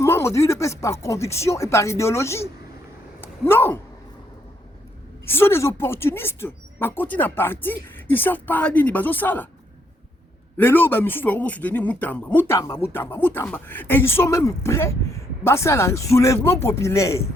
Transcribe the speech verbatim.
membre de l'U D P S par conviction et par idéologie. Non. Ce sont des opportunistes. Ma continue à parti, ils ne savent pas dire ni bazo sala. Les lobes, ils doivent soutenir Moutamba, Moutamba, Moutamba, Moutamba. Et ils sont même prêts à un soulèvement populaire.